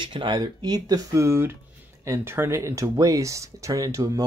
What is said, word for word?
can either eat the food and turn it into waste, turn it into a